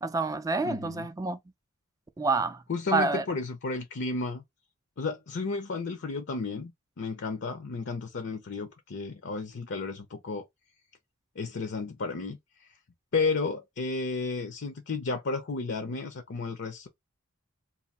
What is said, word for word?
hasta donde sé, entonces es como, wow. Justamente por eso, por el clima. O sea, soy muy fan del frío también, me encanta, me encanta estar en el frío porque a veces el calor es un poco estresante para mí, pero eh, siento que ya para jubilarme, o sea, como el resto